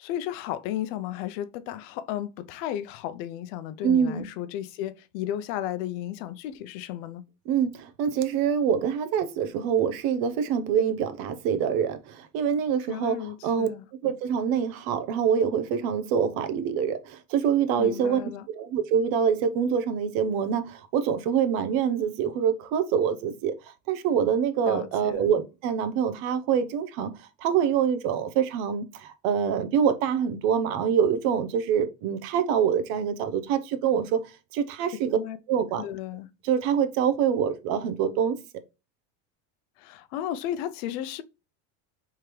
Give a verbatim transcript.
所以是好的影响吗？还是大大好嗯，不太好的影响呢？对你来嗯。说，这些遗留下来的影响具体是什么呢？嗯，那其实我跟他在一起的时候，我是一个非常不愿意表达自己的人。因为那个时候，原来如呃，我此。会非常内耗，然后我也会非常自我怀疑的一个人。所以说遇到一明些问题，白了。或者说遇到了一些工作上的一些磨难，我总是会埋怨自己或者苛责我自己。但是我的那个，呃，了解。我现在男朋友他会经常他会用一种非常呃，比我大很多嘛，有一种就是，嗯，开导我的这样一个角度，他去跟我说，其实他是一个不原来如管的，此。就是他会教会我了很多东西。哦，所以他其实是